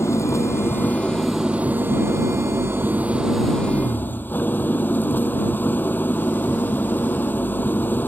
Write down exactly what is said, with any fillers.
(no speech)